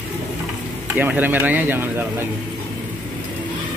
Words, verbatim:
Ya, masih ada merahnya, jangan ditaruh lagi.